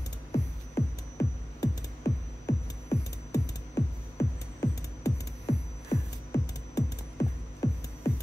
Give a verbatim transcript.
(no speech)